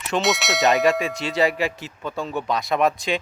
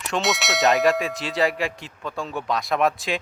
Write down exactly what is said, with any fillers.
সমস্ত জায়গাতে যে জায়গায় কীটপতঙ্গ বাসা বাঁধছে